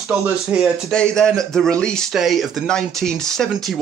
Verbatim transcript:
Dollars here. Today then, the release day of the nineteen seventy-one